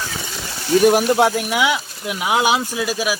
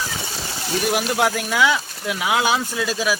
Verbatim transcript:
இது வந்து பார்த்தீங்கன்னா இந்த நாலு ஆம்ஸில் எடுக்கிற